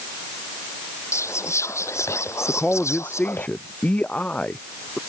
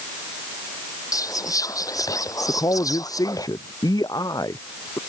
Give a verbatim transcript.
The call of his station, E I